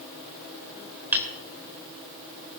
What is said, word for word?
(no speech)